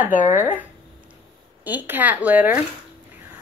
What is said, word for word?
Eat cat litter.